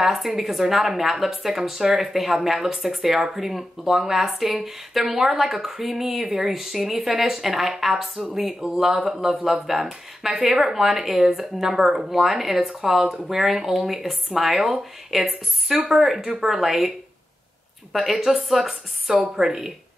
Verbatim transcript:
lasting because they're not a matte lipstick. I'm sure if they have matte lipsticks, they are pretty long lasting. They're more like a creamy, very sheeny finish, and I absolutely love, love, love them. My favorite one is number one, and it's called Wearing Only a Smile. It's super duper light, but it just looks so pretty.